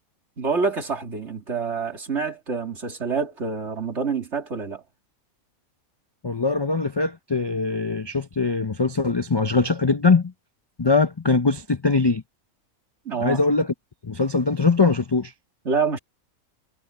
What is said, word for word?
بقول لك يا صاحبي، انت سمعت مسلسلات رمضان اللي فات ولا لا؟ والله رمضان اللي فات آه، شفت مسلسل اسمه أشغال شقة جدا. ده كان الجزء الثاني ليه. عايز اه. اقول لك المسلسل ده انت شفته ولا ما شفتوش؟ لا، مش